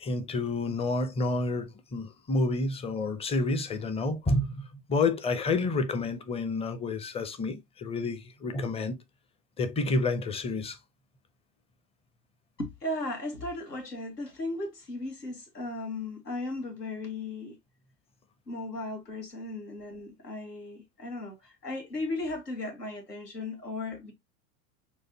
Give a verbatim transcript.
into nor nor movies or series. I don't know, but I highly recommend when always ask me. I really recommend the Peaky Blinders series. Yeah, I started watching it. The thing with series is, um, I am a very mobile person, and, and then I, I don't know. I they really have to get my attention, or